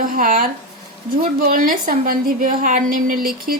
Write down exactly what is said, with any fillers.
व्यवहार। झूठ बोलने संबंधी व्यवहार निम्नलिखित